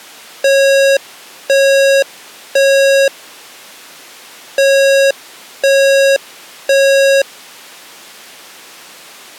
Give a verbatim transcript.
(no speech)